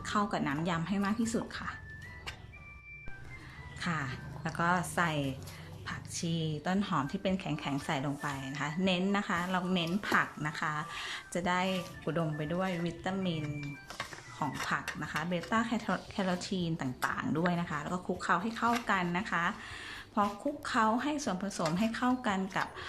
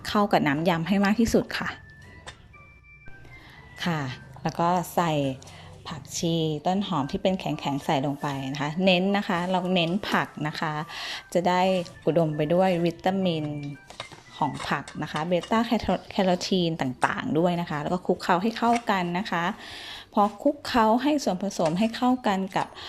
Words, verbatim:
เข้ากับน้ำยำให้มากที่สุดค่ะค่ะแล้วก็ใส่ผักชีต้นหอมที่เป็นแข็งๆใส่ลงไปนะคะเน้นนะคะเราเน้นผักนะคะจะได้อุดมไปด้วยวิตามินของผักนะคะเบต้าแคโรทีนต่างๆด้วยนะคะแล้วก็คลุกเคล้าให้เข้ากันนะคะพอคลุกเคล้าให้ส่วนผสมให้เข้ากันกับ